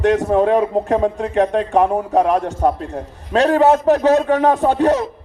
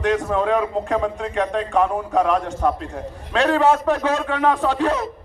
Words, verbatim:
देश में हो रहे और मुख्यमंत्री कहते हैं कानून का राज स्थापित है। मेरी बात पे गौर करना साथियों।